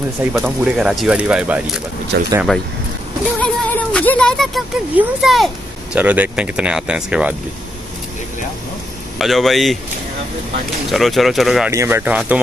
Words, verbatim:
सही बताऊं पूरे कराची वाली वाइब आ रही है। बस चलते हैं भाई। हेलो हेलो हेलो, मुझे लगा था कब तक व्यूज आए। चलो देखते हैं कितने आते हैं इसके बाद भी। आ जाओ भाई, चलो चलो चलो गाड़ी में बैठो। हाँ तुम